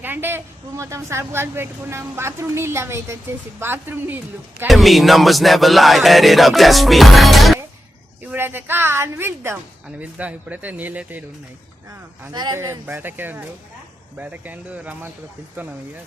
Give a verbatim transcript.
అంటే మొత్తం సర్పుగాలు పెట్టుకున్నాం బాత్రూమ్ నీళ్ళు అవి అయితే వచ్చేసి బాత్రూమ్ నీళ్లు ఇప్పుడైతే అని పిలుద్దాం అని పిలుద్దాం ఇప్పుడైతే నీళ్ళు అయితే ఉన్నాయి అందుకే బయటకే బయటకే రమ్మంటారు పిలుస్తున్నాం ఇక